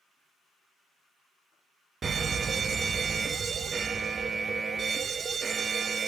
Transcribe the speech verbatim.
(no speech)